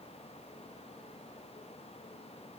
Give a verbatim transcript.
(no speech)